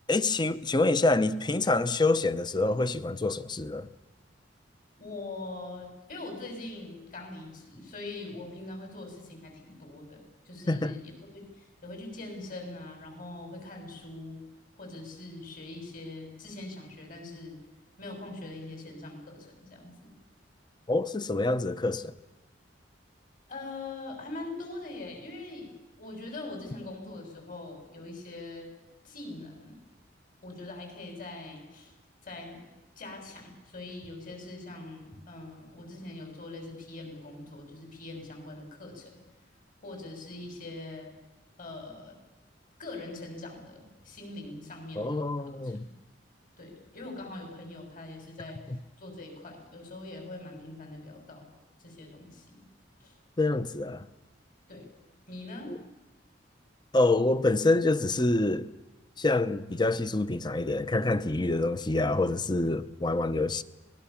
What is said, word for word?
哎，请请问一下，你平常休闲的时候会喜欢做什么事呢？我因为我最近刚离职，所以我平常会做的事情还挺多的，就是也是会也会去健身啊，然后会看书，或者是学一些之前想学但是没有空学的一些线上课程，这样子。哦，是什么样子的课程？呃，还蛮多的耶，因为我觉得我之前工作的时候有一些技能，我觉得还可以再再加强，所以有些是像嗯，我之前有做类似 P M 的工作，就是 P M 相关的课程，或者是一些呃个人成长的心灵上面的课程。哦，对，因为我刚好有朋友他也是在做这一块，有时候也会蛮频繁的聊到这些东西。这样子啊。对，你呢？哦，我本身就只是像比较稀疏平常一点，看看体育的东西啊，或者是玩玩游戏。